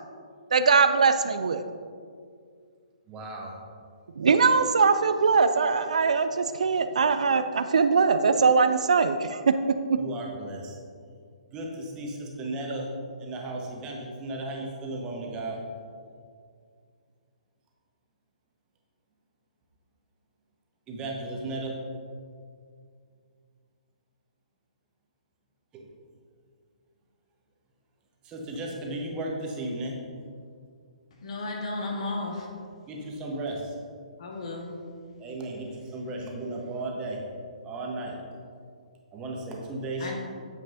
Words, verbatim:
that God blessed me with. Wow. You know, so I feel blessed. I, I, I just can't, I, I, I feel blessed. That's all I can say. You are blessed. Good to see Sister Netta in the house. Sister Netta, how you feeling, woman of God? Evangelist Netta. Sister Jessica, do you work this evening? No, I don't. I'm off. Get you some rest. I will. Amen. Get you some rest. You've been up all day, all night. I want to say two days. I